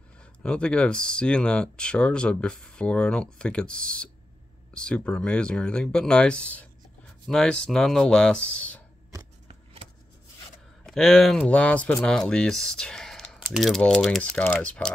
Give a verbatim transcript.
I don't think I've seen that Charizard before. I don't think it's super amazing or anything, but nice. Nice nonetheless. And last but not least, the Evolving Skies pack.